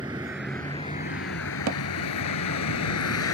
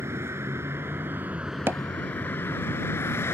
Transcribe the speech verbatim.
(no speech)